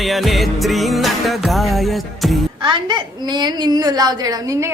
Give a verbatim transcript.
అంటే నేను నిన్ను లవ్ చేయడం నిన్నే